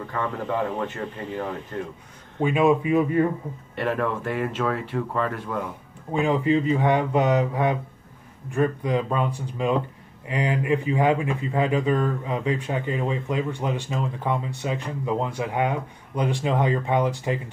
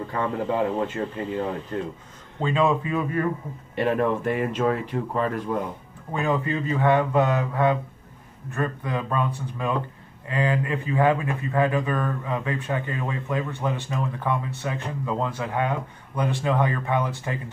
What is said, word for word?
comment about it and what's your opinion on it too. We know a few of you, and I know they enjoy it too quite as well. We know a few of you have uh, have dripped the Bronson's milk, and if you haven't, if you've had other uh, Vape Shack eight oh eight flavors, let us know in the comments section. The ones that have, let us know how your palate's taken